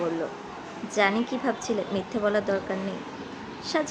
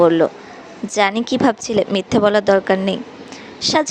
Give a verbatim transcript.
বলল, জানি কি ভাবছিলে, মিথ্যে বলার দরকার নেই।